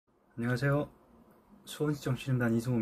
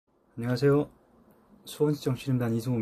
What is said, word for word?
안녕하세요. 수원시청 신임단 이승우